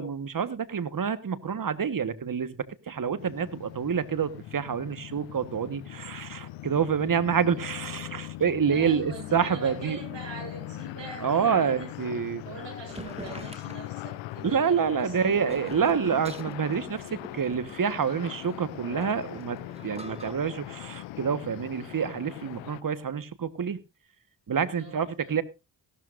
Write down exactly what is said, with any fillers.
مش عاوزه تاكلي مكرونه، هاتي مكرونه عاديه، لكن الاسباجيتي حلاوتها ان هي تبقى طويله كده وتلفيها حوالين الشوكه وتقعدي كده، هو فاهماني، اهم حاجه ال- اللي هي اه السحبه دي. والمكان بقى على الزينة. اه انت. بقول لك عشان ما تبهدلش نفسك لا لا لا، ده هي لا لا، عشان ما تبهدليش نفسك لفيها حوالين الشوكه كلها، وما ت- يعني ما تعملهاش كده، وفاهماني، لفيها، هلف المكرونه كويس حوالين الشوكه وكلي. بالعكس انت اه. تعرفي تاكليها.